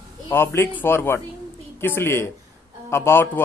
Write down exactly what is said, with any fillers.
oblique for what, किस लिए, about